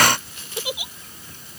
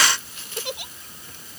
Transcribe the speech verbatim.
(no speech)